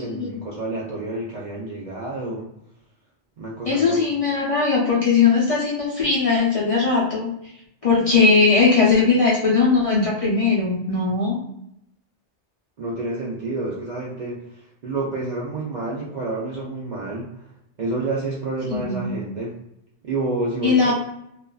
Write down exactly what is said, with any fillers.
y cosas aleatorias y que habían llegado, una cosa Eso así. sí me da rabia porque si uno está haciendo fila desde hace rato, porque el que hace fila después de uno entra primero. No, No tiene sentido, es que esa gente lo pensaron muy mal y cuadraron eso muy mal. Eso ya sí es problema de esa sí. gente. Y vos, y Y vos la, qué.